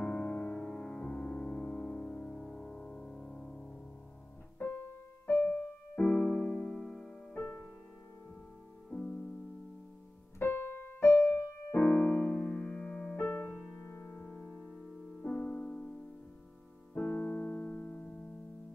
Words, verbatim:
(no speech)